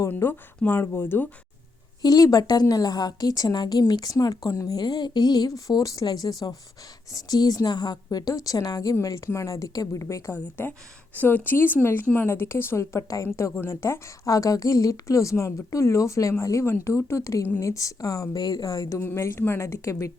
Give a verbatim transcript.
ಮಾಡ್ಬೋದು. ಇಲ್ಲಿ ಬಟರ್ನೆಲ್ಲ ಹಾಕಿ ಚೆನ್ನಾಗಿ ಮಿಕ್ಸ್ ಮಾಡ್ಕೊಂಡ್ಮೇಲೆ ಇಲ್ಲಿ ಫೋರ್ ಸ್ಲೈಸಸ್ ಆಫ್ ಚೀಸ್ನ ಹಾಕಿಬಿಟ್ಟು ಚೆನ್ನಾಗಿ ಮೆಲ್ಟ್ ಮಾಡೋದಕ್ಕೆ ಬಿಡಬೇಕಾಗುತ್ತೆ. ಸೊ ಚೀಸ್ ಮೆಲ್ಟ್ ಮಾಡೋದಕ್ಕೆ ಸ್ವಲ್ಪ ಟೈಮ್ ತೊಗೊಳುತ್ತೆ. ಹಾಗಾಗಿ ಲಿಡ್ ಕ್ಲೋಸ್ ಮಾಡಿಬಿಟ್ಟು ಲೋ ಫ್ಲೇಮಲ್ಲಿ ಒಂದು ಟೂ ಟು ತ್ರೀ ಮಿನಿಟ್ಸ್ ಬೇ ಇದು ಮೆಲ್ಟ್ ಮಾಡೋದಕ್ಕೆ ಬಿಟ್ಟು